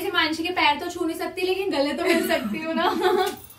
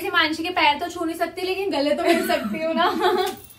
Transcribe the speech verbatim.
हिमांशी के पैर तो छू नहीं सकती लेकिन गले तो मिल सकती हूँ ना।